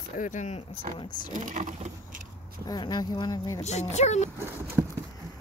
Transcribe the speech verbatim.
Odin is a Longster. I don't know, he wanted me to bring it.